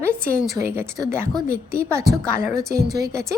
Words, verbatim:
Change হয়ে গেছে। তো দেখো দেখতেই পাচ্ছ কালারও চেঞ্জ হয়ে গেছে,